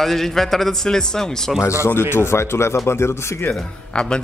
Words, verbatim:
A gente vai atrás da seleção. E somos Mas onde tu vai, tu leva a bandeira do Figueira. A bandeira